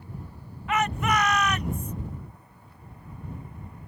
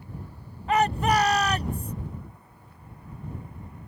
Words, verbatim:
Advance!